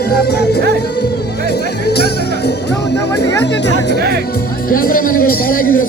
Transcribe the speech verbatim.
ಕ್ಯಾಮರಾಮನ್ಗಳು